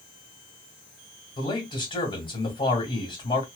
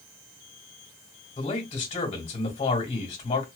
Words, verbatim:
The late disturbance in the Far East marked